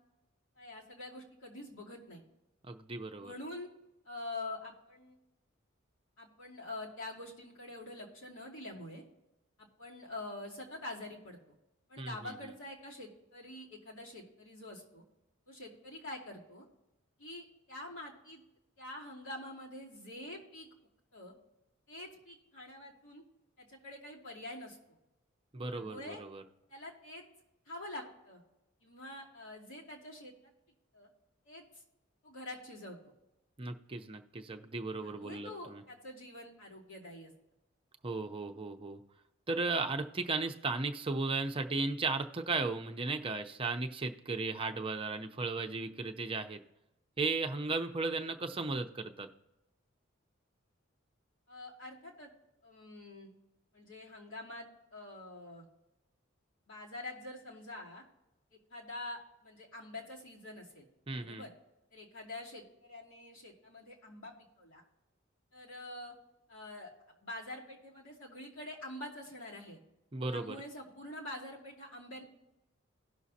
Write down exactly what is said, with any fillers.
या सगळ्या गोष्टी कधीच बघत नाही. अगदी बरोबर. म्हणून आपण आपण त्या गोष्टींकडे एवढं लक्ष न दिल्यामुळे आपण सतत आजारी पडतो. पण गावाकडचा एका शेतकरी एखादा शेतकरी जो असतो तो शेतकरी काय करतो की त्या मातीत त्या हंगामामध्ये जे पीक उगतं तेच पीक खाण्यावाचून त्याच्याकडे काही पर्याय नसतो. बरोबर बरोबर. त्याला तेच खावं लागतं किंवा जे त्याच्या शेतात पिकतं तेच तो घरात शिजवतो. नक्कीच नक्कीच. अगदी बरोबर बोललात तुम्ही. त्याचं जीवन आरोग्यदायी असतं. हो हो हो हो. तर आर्थिक आणि स्थानिक समुदायांसाठी यांचे अर्थ काय हो? म्हणजे नाही का स्थानिक शेतकरी, हाट बाजार आणि फळभाजी विक्रेते जे आहेत, हे हंगामी फळं त्यांना कसं मदत करतात? अ, अर्थातच अं, म्हणजे हंगामात अ, बाजारात जर समजा एखादा म्हणजे आंब्याचा सीझन असेल, हं, हं. बरोबर? तर एखाद्या शेतकऱ्याने शेतामध्ये आंबा पिकवला, तर अ, बाजारपेठेमध्ये सगळीकडे आंबाच असणार आहे. बरोबर. त्यामुळे संपूर्ण बाजारपेठा आंब्याने